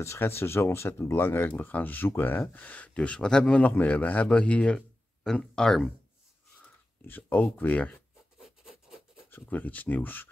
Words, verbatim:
Het schetsen is zo ontzettend belangrijk. We gaan zoeken, hè. Dus wat hebben we nog meer? We hebben hier een arm. Die is ook weer, is ook weer iets nieuws.